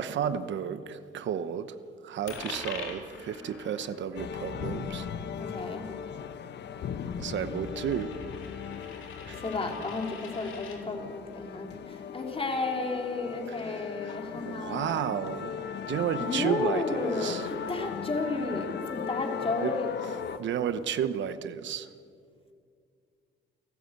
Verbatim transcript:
I found a book called How to Solve fifty percent of Your Problems. Okay. So I bought two. So that one hundred percent of your problems. Okay, okay. Wow. Do you know what a tube no. light is? That joke. That joke. Do you know what a tube light is?